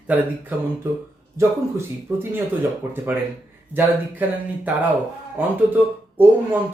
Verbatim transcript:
তারা দীক্ষা মন্ত্র যখন খুশি প্রতিনিয়ত জপ করতে পারেন। যারা দীক্ষা নেননি তারাও অন্তত ওম মন্ত্র